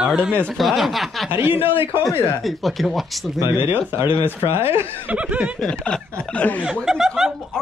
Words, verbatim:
Artemis Prime? How do you know they call me that? You fucking watch the video. My videos? Artemis Prime? Why do they call him